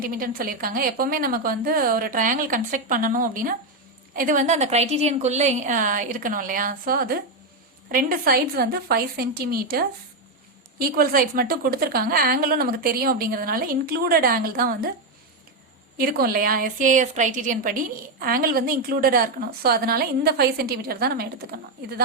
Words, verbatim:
சென்டிமீட்டர்னு சொல்லியிருக்காங்க. எப்போவுமே நமக்கு வந்து ஒரு ட்ரையாங்கிள் கன்ஸ்ட்ரக்ட் பண்ணணும் அப்படின்னா இது வந்து அந்த க்ரைட்டீரியனுக்குள்ளே இருக்கணும் இல்லையா. ஸோ அது ரெண்டு சைட்ஸ் வந்து ஃபைவ் சென்டிமீட்டர்ஸ் ஈக்குவல் சைட்ஸ் மட்டும் கொடுத்துருக்காங்க. ஆங்கிளும் நமக்கு தெரியும் அப்படிங்கிறதுனால இன்க்ளூடட் ஆங்கிள் தான் வந்து இருக்கும் இல்லையா. எஸ்ஏஎஸ் க்ரைட்டீரியன் படி ஆங்கிள் வந்து இன்க்ளூடடாக இருக்கணும். ஸோ அதனால இந்த ஃபைவ் சென்டிமீட்டர் தான் நம்ம எடுத்துக்கணும். இதுதான்